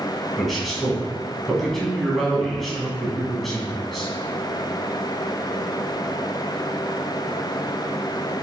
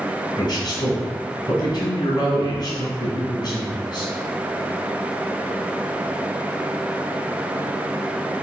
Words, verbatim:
When she spoke, twenty-two Uraudi struck the river's ears.